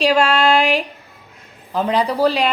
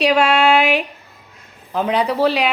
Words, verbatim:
કહેવાય? હમણાં તો બોલ્યા.